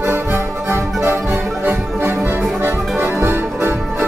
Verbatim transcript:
(no speech)